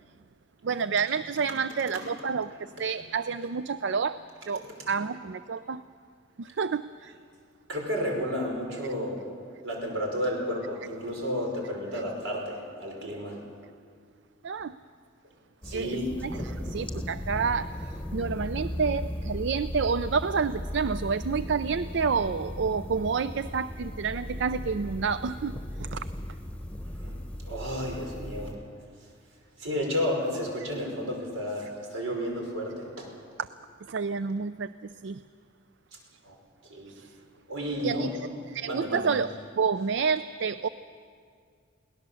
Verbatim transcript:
Bueno, realmente soy amante de las sopas, aunque esté haciendo mucha calor. Yo amo comer sopa. Creo que regula mucho la temperatura del cuerpo, incluso te permite adaptarte al clima. Ah, es Sí, un sí, porque acá normalmente es caliente, o nos vamos a los extremos, o es muy caliente, o, o como hoy que está literalmente casi que inundado. ay, Dios mío. Sí, de hecho, se escucha en el fondo que está, está lloviendo fuerte. Está lloviendo muy fuerte, sí. Ok. Oye, ¿y ¿Y a ti no? te Mande, gusta mande. solo comer te- o